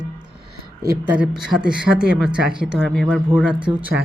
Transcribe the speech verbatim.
ইফতারের সাথে সাথে আমার চা খেতে হয়। আমি আবার ভোর রাত্রেও চা